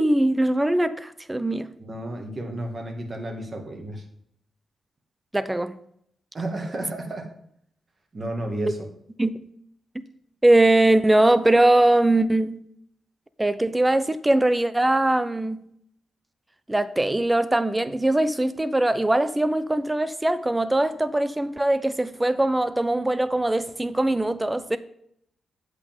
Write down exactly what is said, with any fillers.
Y les robaron la casa, Dios mío. No, y que nos van a quitar la visa waiver. La cagó. No, no vi eso. Eh, no, pero mm, eh, ¿qué te iba a decir? Que en realidad mm, la Taylor también, yo soy Swiftie, pero igual ha sido muy controversial, como todo esto, por ejemplo, de que se fue como, tomó un vuelo como de cinco minutos.